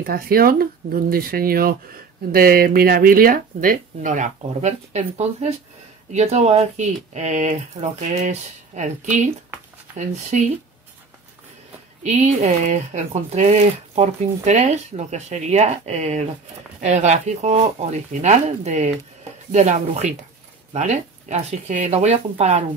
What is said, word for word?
de un diseño de Mirabilia de Nora Corbett. Entonces yo tengo aquí eh, lo que es el kit en sí y eh, encontré por Pinterest lo que sería el, el gráfico original de, de la brujita, ¿vale? Así que lo voy a comparar un